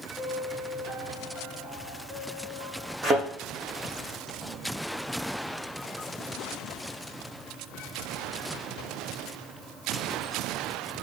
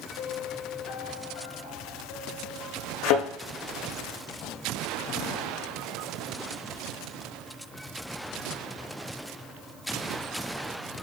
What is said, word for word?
(no speech)